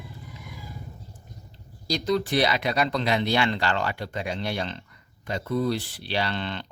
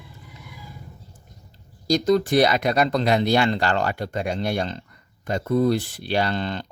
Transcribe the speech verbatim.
itu diadakan penggantian kalau ada barangnya yang bagus, yang